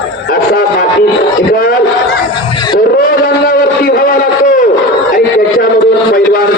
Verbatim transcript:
असा मातीत चिखल दररोज अंगावरती व्हावा लागतो आणि त्याच्यामधून पैलवान